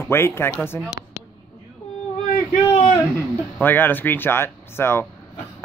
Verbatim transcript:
Wait, can I close in? Oh my god! Well, I got a screenshot, so